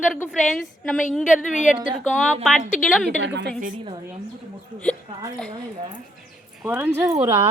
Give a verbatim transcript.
இங்க இருக்கு फ्रेंड्स நம்ம இங்க இருந்து வீடியோ எடுத்துறோம் பத்து கிலோமீட்டர் இருக்கு फ्रेंड्स குறைஞ்சது ஒரு